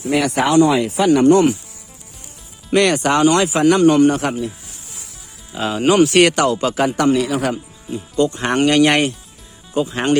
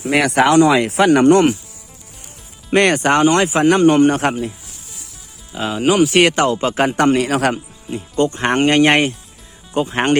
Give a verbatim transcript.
แม่สาวน้อยฟันน้ำนมแม่สาวน้อยฟันน้ำนมนะครับนี่นมเสียเต่าประกันตำหนินะครับนี่กกหางใหญ่ๆกกหาง